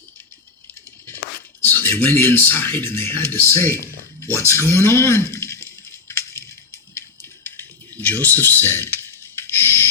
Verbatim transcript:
So they went inside and they had to say, "What's going on?" Joseph said, "Shh.